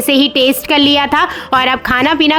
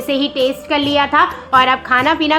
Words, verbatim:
से ही टेस्ट कर लिया था और अब खाना पीना